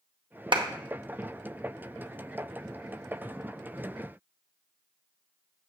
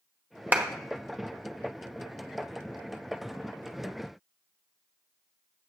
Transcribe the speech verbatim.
(no speech)